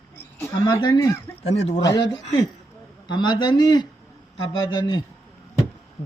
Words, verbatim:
Amadani. Tani dura. Ayadani. Amadani. Abadani.